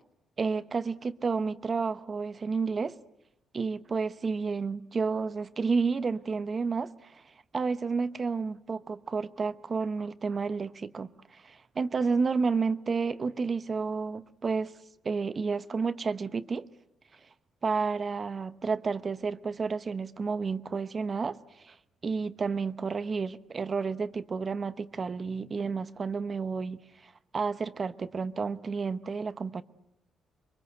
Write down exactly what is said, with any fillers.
Eh, casi que todo mi trabajo es en inglés y pues si bien yo sé escribir, entiendo y demás, a veces me quedo un poco corta con el tema del léxico. Entonces normalmente utilizo pues eh, I As como ChatGPT para tratar de hacer pues oraciones como bien cohesionadas y también corregir errores de tipo gramatical y, y demás cuando me voy a acercar de pronto a un cliente de la compañía.